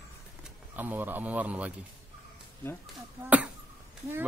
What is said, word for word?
അമ്മ പറ അമ്മ പറഞ്ഞു ബാക്കി